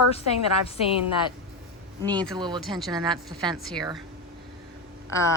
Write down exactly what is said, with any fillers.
First thing that I've seen that needs a little attention, and that's the fence here. Uh,